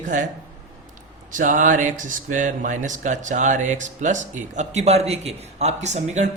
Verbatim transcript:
लिखा है चार एक्स स्क्वायर माइनस का चार एक्स प्लस एक। अब की बार देखिए आपकी समीकरण